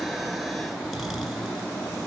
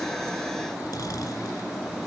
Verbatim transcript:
(no speech)